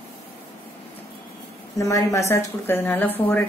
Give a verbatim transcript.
இந்த மாதிரி massage கொடுக்கிறதுனால four